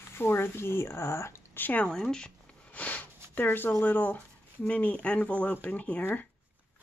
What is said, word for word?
for the uh, challenge. There's a little mini envelope in here.